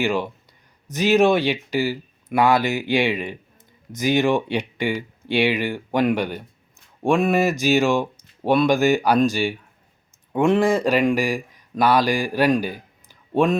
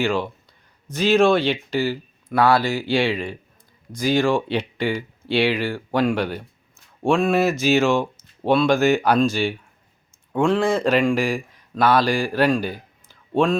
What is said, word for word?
zero zero எட்டு நாலு ஏழு ஜீரோ எட்டு ஏழு ஒன்பது ஒன்று ஜீரோ ஒன்பது அஞ்சு ஒன்று ரெண்டு நாலு ரெண்டு ஒன்று